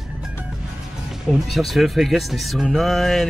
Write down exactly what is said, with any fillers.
Und ich habe es vergessen. Ich so, nein,